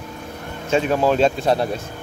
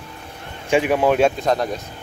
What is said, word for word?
Saya juga mau lihat ke sana guys.